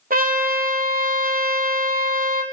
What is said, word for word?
(no speech)